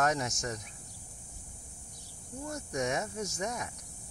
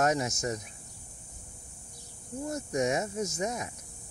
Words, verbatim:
And I said, what the F is that?